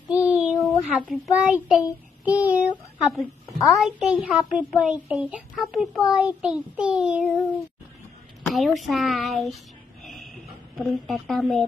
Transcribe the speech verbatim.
to you, happy birthday to you, happy birthday, happy birthday, happy birthday to you. Tayo, size. Punta kami